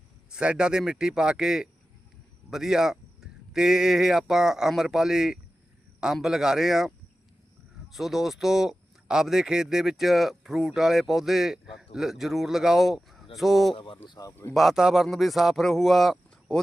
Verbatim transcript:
ਸਾਈਡਾਂ ਤੇ ਮਿੱਟੀ ਪਾ ਕੇ ਵਧੀਆ। ਤੇ ਇਹ ਆਪਾਂ ਅਮਰਪਾਲੀ ਅੰਬ ਲਗਾ ਰਹੇ ਹਾਂ। ਸੋ ਦੋਸਤੋ ਆਪਦੇ ਖੇਤ ਦੇ ਵਿੱਚ ਫਰੂਟ ਵਾਲੇ ਪੌਦੇ ਜ਼ਰੂਰ ਲਗਾਓ। ਸੋ ਵਾਤਾਵਰਨ ਵੀ ਸਾਫ਼ ਰਹੂਗਾ।